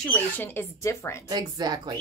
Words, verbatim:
situation is different. Exactly.